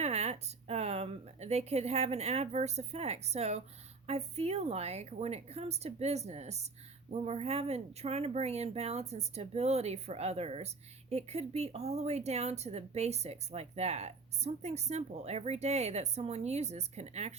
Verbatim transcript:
that, um, they could have an adverse effect. So I feel like when it comes to business, when we're having trying to bring in balance and stability for others, it could be all the way down to the basics like that. Something simple every day that someone uses can actually